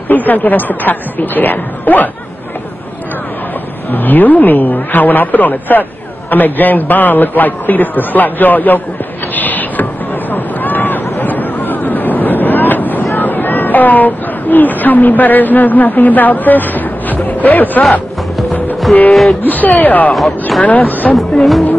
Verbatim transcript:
Please don't give us the tux speech again. What? You mean how when I put on a tux, I make James Bond look like Cletus the slack-jawed yokel? Oh, please tell me Butters knows nothing about this. Hey, what's up? Did you say uh, Alterna something?